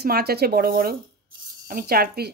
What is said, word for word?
মাছ আছে বড় বড়, আমি চার পিস